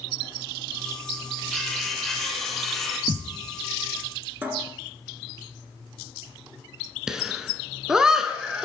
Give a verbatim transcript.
(no speech)